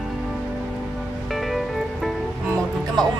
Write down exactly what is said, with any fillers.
Một cái mẫu